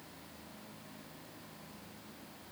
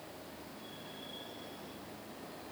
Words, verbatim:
(no speech)